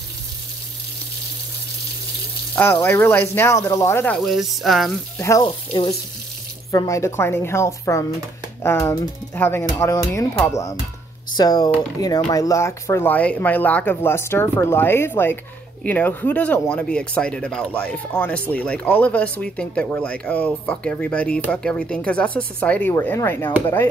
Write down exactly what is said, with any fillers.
Oh, I realize now that a lot of that was um, health. It was from my declining health from um, having an autoimmune problem. So, you know, my lack for life, my lack of luster for life, like, you know, who doesn't want to be excited about life? Honestly, like all of us, we think that we're like, oh, fuck everybody, fuck everything. Cause that's the society we're in right now. But I,